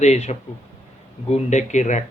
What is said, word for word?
దేశపు గుండెకి రెక్క